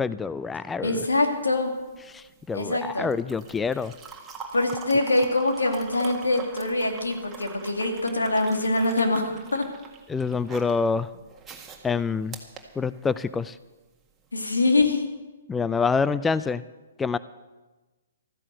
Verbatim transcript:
Raro. Exacto. Raro, yo quiero. Por eso te digo que hay como que mucha gente turbia aquí, porque, porque quieren controlar la mente de los demás. Esos son puros... Um, puros tóxicos. Sí. Mira, ¿me vas a dar un chance? Que ma